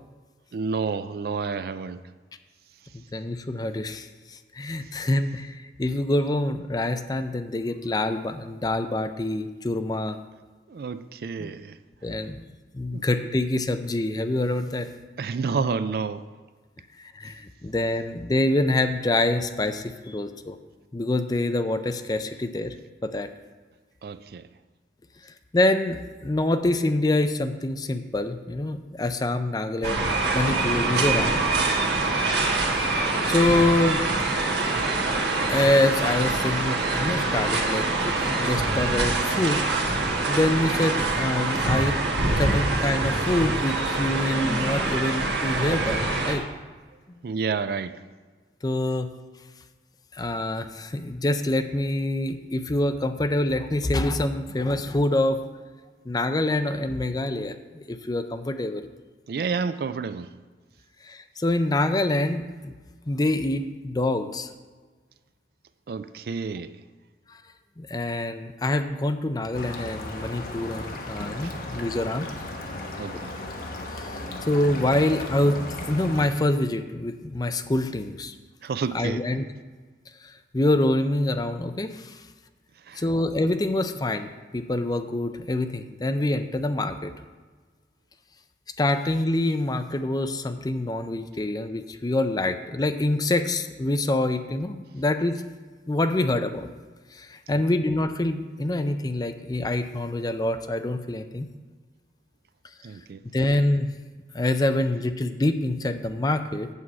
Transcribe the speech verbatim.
No, no, I haven't. Then you should have it. Then if you go from Rajasthan, then they get lal ba- dal bati, churma, Okay. then gatti ki sabji. Have you heard about that? No, no. Then they even have dry and spicy food also because there is the water scarcity there for that. Okay. Then Northeast India is something simple, you know, Assam, Nagaland, Manipur, Mizoram. So as I was saying, you know, starting like just about food, then we said um, I certain kind of food which you will not able to hear about, right? Yeah, right. So uh, just let me, if you are comfortable, let me share you some famous food of Nagaland and Meghalaya, if you are comfortable. Yeah, yeah, I'm comfortable. So in Nagaland, they eat dogs, Okay. and I have gone to Nagaland and Manipur and uh, Mizoram. Okay. So while I was, you know, my first visit with my school teams, I Okay. went. We were roaming around. Okay, so everything was fine. People were good. Everything. Then we entered the market. Startingly, market was something non-vegetarian, which we all liked. Like insects, we saw it. You know, that is what we heard about, and we did not feel, you know, anything like I eat non-veg a lot, so I don't feel anything. Okay. Then, as I went little deep inside the market,